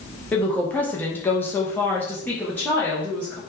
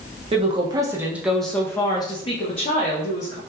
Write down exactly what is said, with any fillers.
Biblical precedent goes so far as to speak of a child who was